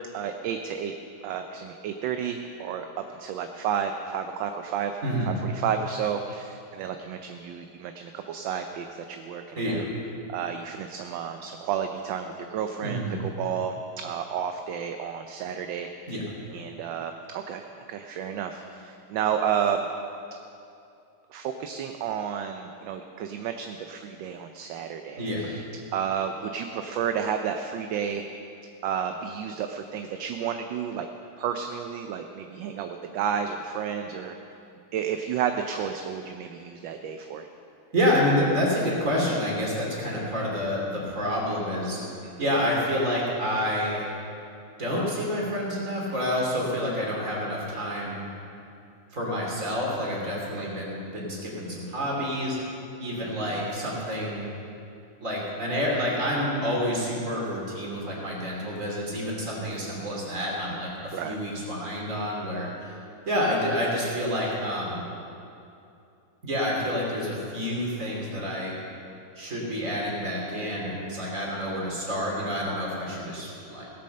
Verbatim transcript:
uh, eight to eight, uh, excuse me, eight thirty or up until like five, five o'clock or five, five forty-five or so. And then, like you mentioned, you you mentioned a couple side gigs that you work, and then أيوه. uh, you fit in some um, some quality time with your girlfriend, اهم. pickleball, uh, off day on Saturday, Yeah. and uh, okay, okay, fair enough. Now, um, focusing on, you know, because you mentioned the free day on Saturday, Yeah. uh, would you prefer to have that free day uh, be used up for things that you want to do, like personally, like maybe hang out with the guys or friends, or i- if you had the choice, what would you maybe use that day for? Yeah, I mean, th that's a good question. I guess that's kind of part of the the problem is, yeah, I feel like I don't see my friends enough, but I also feel like I don't have enough time for myself. Like I've definitely been been skipping some hobbies, even like something like an air like I'm always super routine with like my dental visits, even something as simple as that. I'm like a Right. few weeks behind on where yeah, I, d- I just feel like um yeah, I feel like there's a few things that I should be adding back in, and it's like I don't know where to start. You know, I don't know if I should just like